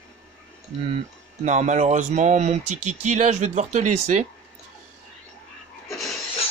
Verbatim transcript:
Hmm, non, malheureusement, mon petit kiki, là, je vais devoir te laisser.